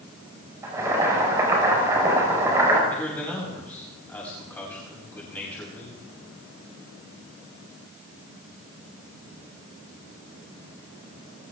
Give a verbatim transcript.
Bigger than others? Asked Lukashka, good-naturedly.